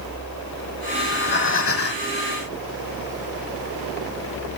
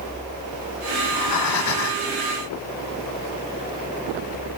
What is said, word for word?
(no speech)